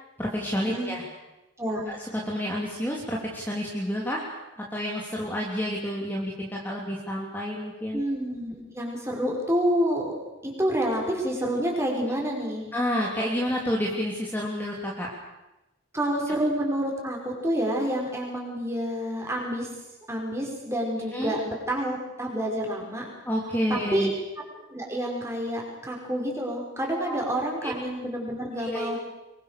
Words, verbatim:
Perfeksionis ya? Kakak Ya. suka temen yang ambisius, perfeksionis juga kah? Atau yang seru aja gitu yang bikin Kakak lebih santai mungkin? Mmm, yang seru tuh, itu relatif sih serunya kayak gimana nih? Ah, kayak gimana tuh definisi seru menurut Kakak? Kalau seru menurut aku tuh ya yang emang dia ambis ambis dan juga Mhm. betah ya, betah belajar lama, Oke. tapi tapi nggak yang kayak kaku gitu loh. Kadang ada orang Oke. kan yang bener-bener nggak Iya mau iya.